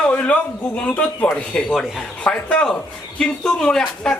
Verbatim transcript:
ওই লোক গুগুনটোত পড়ে পড়ে হ্যাঁ হয়তো, কিন্তু মোর একটা